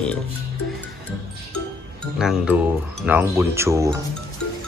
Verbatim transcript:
นั่งดูน้องบุญชู